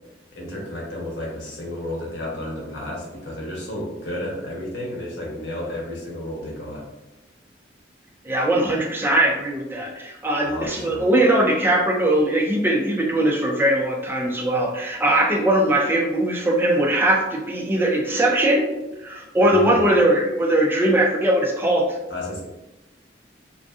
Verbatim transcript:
interconnect them with like a single role that they have done in the past because they're just so good at everything. They just like nail every single role they got. Yeah, one hundred percent. I agree with that. Uh, this, Leonardo DiCaprio, he's been he's been doing this for a very long time as well. Uh, I think one of my favorite movies from him would have to be either Inception or the one where they're where they're a dreamer. I forget what it's called. That's